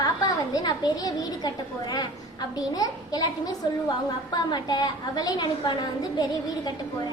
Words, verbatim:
பாப்பா வந்து நான் பெரிய வீடு கட்ட போறேன் அப்படின்னு எல்லாத்தையுமே சொல்லுவா. அவங்க அப்பா அம்மாட்ட அவளே நினைப்பா நான் வந்து பெரிய வீடு கட்ட போறேன்.